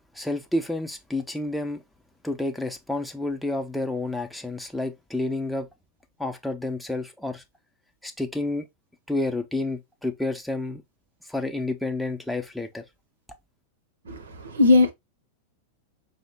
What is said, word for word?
Self defense, teaching them to take responsibility of their own actions, like cleaning up after themselves or sticking to a routine, prepares them for independent life later. Yeah,